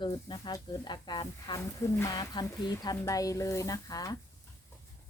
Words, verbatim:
เกิดนะคะเกิดอาการคันขึ้นมาทันทีทันใดเลยนะคะ